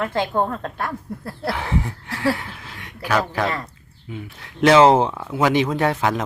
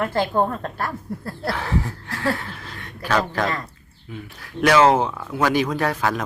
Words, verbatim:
มันใส่โครงมันก็ตั้มครับครับแล้ววันนี้คุณยายฝัน